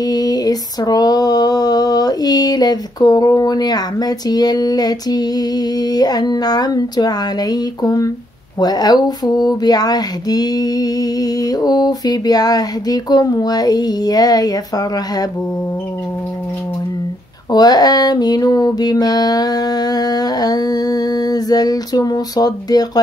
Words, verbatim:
إسرائيل اذكروا نعمتي التي أنعمت عليكم وأوفوا بعهدي أوف بعهدكم وإياي فارهبون وآمنوا بما أنزلت مصدقا